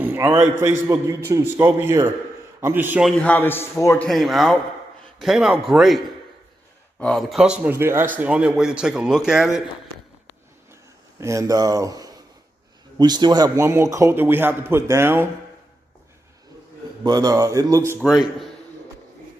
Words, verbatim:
All right, Facebook, YouTube, Scobie here. I'm just showing you how this floor came out. Came out great. Uh, the customers, they're actually on their way to take a look at it. And uh, we still have one more coat that we have to put down. But uh, it looks great.